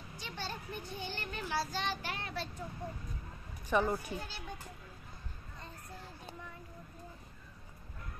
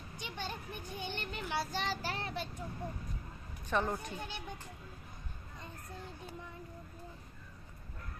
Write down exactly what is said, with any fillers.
बर्फ में खेलने में मजा आता है बच्चों को। चलो ठीक। ऐसे ही डिमांड हो गया।